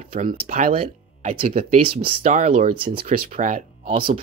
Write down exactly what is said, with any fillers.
From Pilot, I took the face from Star-Lord since Chris Pratt also